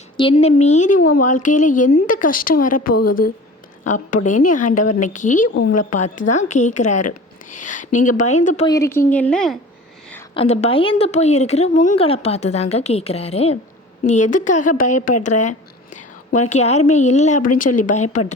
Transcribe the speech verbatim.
என்னை மீறி உன் வாழ்க்கையில் எந்த கஷ்டம் வரப்போகுது அப்படின்னு ஆண்டவர் இன்னைக்கு உங்களை பார்த்து தான் கேட்குறாரு. நீங்கள் பயந்து போயிருக்கீங்கல்ல, அந்த பயந்து போயிருக்கிற உங்களை பார்த்து தாங்க கேட்குறாரு. நீ எதுக்காக பயப்படுற? உனக்கு யாருமே இல்லை அப்படின்னு சொல்லி பயப்படுற?